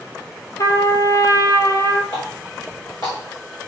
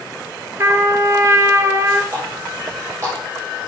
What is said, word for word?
(no speech)